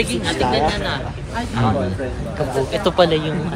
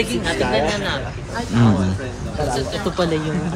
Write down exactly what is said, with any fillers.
Sige nga, tignan na natin. Ito pala yung